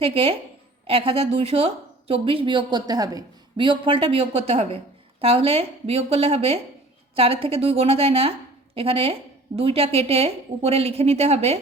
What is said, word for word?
থেকে এক হাজার দুইশো চব্বিশ বিয়োগ করতে হবে, বিয়োগফলটা বিয়োগ করতে হবে। তাহলে বিয়োগ করলে হবে চারের থেকে দুই গোনা যায় না, এখানে দুইটা কেটে উপরে লিখে নিতে হবে